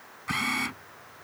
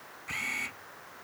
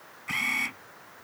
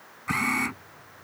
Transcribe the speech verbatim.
(no speech)